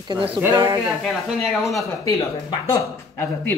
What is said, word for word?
Que no supera. Que, que la Sony haga uno a su estilo, o sea, dos a su estilo.